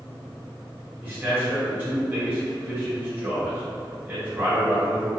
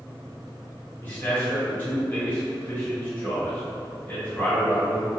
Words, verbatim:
He snatched up the two biggest fish in his jaws, and trotted off with them.